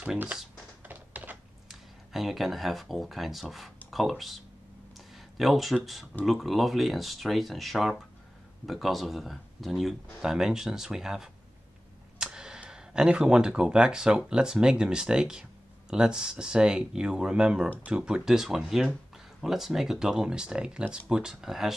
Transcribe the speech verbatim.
twins, and you can have all kinds of colors. They all should look lovely and straight and sharp because of the, the new dimensions we have. And if we want to go back, so let's make the mistake. Let's say you remember to put this one here. Well, let's make a double mistake. Let's put a hash